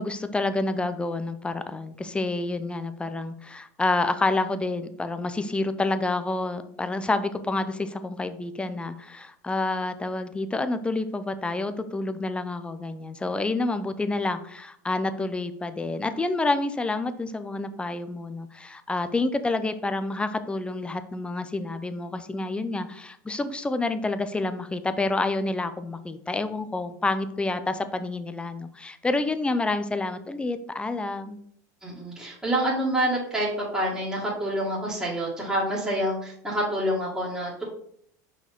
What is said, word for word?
Gusto talaga nagagawan ng paraan kasi yun nga na parang, ah, akala ko din parang masisiro talaga ako. Parang sabi ko pa nga dun sa isa kong kaibigan na, ah, tawag dito, "Ano tuloy pa ba tayo o tutulog na lang ako?" Ganyan. So ayun naman buti na lang, ah, natuloy pa din. At yun maraming salamat dun sa mga napayo mo 'no. Ah, tingin ko talaga, eh, parang makakatulong lahat ng mga sinabi mo kasi nga yun nga, gustong-gusto ko na rin talaga silang makita pero ayaw nila akong makita. Ewan ko, pangit ko yata sa paningin nila 'no. Pero yun nga, maraming salamat ulit. Paalam. Mm. Walang anuman at kahit papaano ay nakatulong ako sa'yo tsaka masayang nakatulong ako na tu